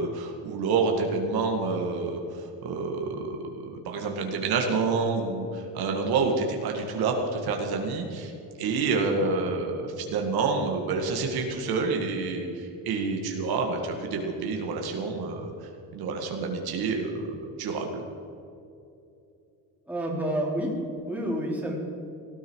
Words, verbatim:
ou lors d'événements, heu heu, par exemple un déménagement ou à un endroit où tu étais pas du tout là pour te faire des amis et heu, finalement, heu, bah, ça s'est fait tout seul et et tu as, bah, tu as pu développer une relation, heu, une relation d'amitié, heu, durable. Ah bah, oui. Oui, oui, oui, ça